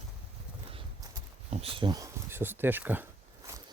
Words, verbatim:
Ось, ось стежка